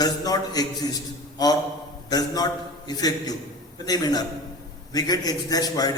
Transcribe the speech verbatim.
Does not exist or does not effective ते मिळणार. We get x dash Y